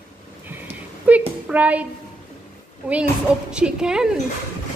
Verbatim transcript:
Quick fried wings of chicken.